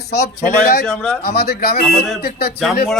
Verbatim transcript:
সব ছেলেরা আমাদের গ্রামের প্রত্যেকটা ছেলে